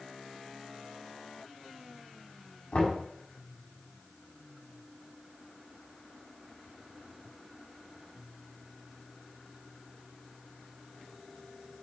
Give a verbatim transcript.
(no speech)